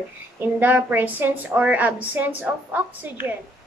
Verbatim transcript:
in the presence or absence of oxygen.